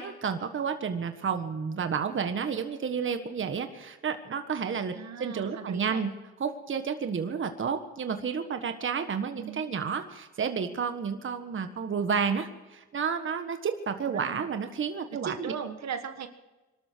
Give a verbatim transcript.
cần có cái quá trình là phòng và bảo vệ nó, thì giống như cây dưa leo cũng vậy á, nó nó có thể là lịch sinh trưởng À, rất hợp là lý nha. nhanh, hút ch chất dinh dưỡng rất là tốt, nhưng mà khi rút ra ra trái bạn mới những cái trái nhỏ sẽ bị con những con mà con ruồi vàng á, nó nó nó chích vào cái À, quả và nó khiến là cái nó quả chích, nó đúng bị không? Thế là xong thành